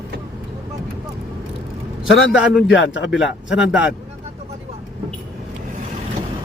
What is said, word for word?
Saan ang daan nun dyan, sa kabila? Saan ang daan?